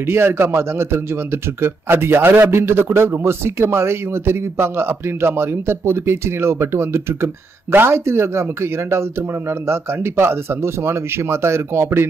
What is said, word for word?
ரெடியா இருக்காம தாங்க தெரிஞ்சு வந்துட்டு இருக்கு. அது யாரு அப்படின்றத கூட ரொம்ப சீக்கிரமாவே இவங்க தெரிவிப்பாங்க அப்படின்ற மாதிரியும் தற்போது பேச்சு நிலவப்பட்டு வந்துட்டு இருக்கு. காயத்ரி ரகுராமுக்கு இரண்டாவது திருமணம் நடந்தா கண்டிப்பா அது சந்தோஷமான விஷயமா தான் இருக்கும் அப்படின்னு